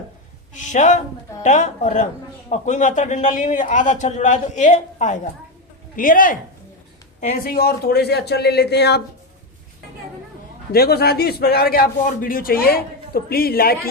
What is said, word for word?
श, ट और र, और कोई मात्रा डंडा लिए आधा अक्षर जुड़ा है तो ए आएगा। क्लियर है? ऐसे ही और थोड़े से अक्षर ले लेते हैं आप। देखो साथियों, इस प्रकार के आपको और वीडियो चाहिए तो प्लीज लाइक